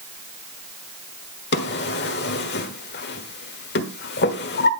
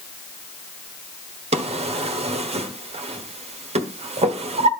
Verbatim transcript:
(no speech)